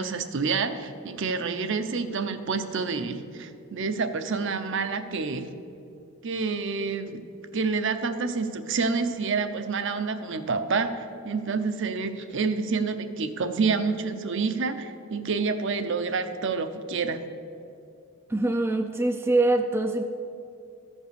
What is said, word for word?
a estudiar y que regrese y tome el puesto de, de esa persona mala que, que, que le da tantas instrucciones y era pues mala onda con el papá. Entonces él, él diciéndole que confía mucho en su hija y que ella puede lograr todo lo que quiera. Ujú, sí, cierto, sí.